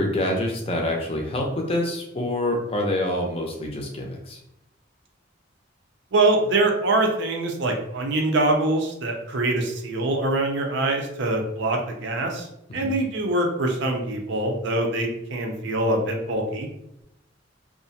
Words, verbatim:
Gadgets that actually help with this, or are they all mostly just gimmicks? Well, there are things like onion goggles that create a seal around your eyes to block the gas, and Hmm. they do work for some people, though they can feel a bit bulky.